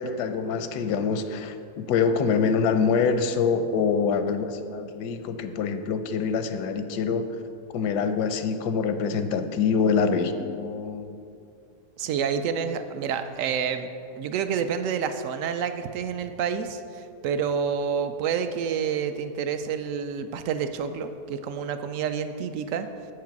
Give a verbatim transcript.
algo más que, digamos, puedo comerme en un almuerzo o algo así más rico, que por ejemplo quiero ir a cenar y quiero comer algo así como representativo de la región. Sí, ahí tienes, mira, eh, yo creo que depende de la zona en la que estés en el país, pero puede que te interese el pastel de choclo, que es como una comida bien típica.